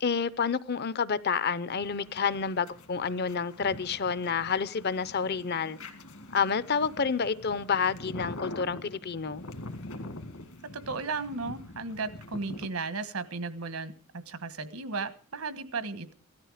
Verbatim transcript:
Eh, paano kung ang kabataan ay lumikha ng bagong anyo ng tradisyon na halos iba na sa orihinal? Ah, matatawag pa rin ba itong bahagi ng kulturang Pilipino? Sa totoo lang, no, hangga't kumikilala sa pinagmulan at saka sa diwa, bahagi pa rin ito.